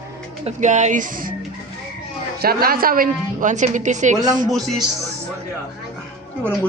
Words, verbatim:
What's up guys? Shout out sa one seventy-six. Walang busis. Walang busis.